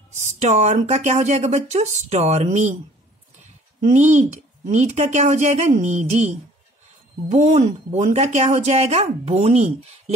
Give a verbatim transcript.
Storm का क्या हो जाएगा बच्चों? स्टॉर्मी। नीड, नीड का क्या हो जाएगा? नीडी। बोन, बोन का क्या हो जाएगा? बोनी।